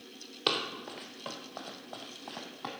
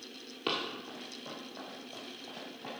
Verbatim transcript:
(no speech)